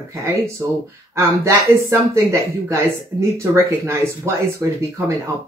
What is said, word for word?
Okay, so um, that is something that you guys need to recognize what is going to be coming up